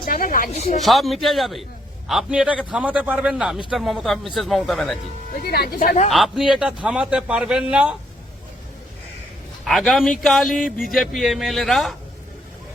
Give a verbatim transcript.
সব মিটে যাবে। আপনি এটাকে থামাতে পারবেন না মিস্টার মমতা মিসেস মমতা ব্যানার্জি, আপনি এটা থামাতে পারবেন না। আগামীকালই বিজেপি এমএলএরা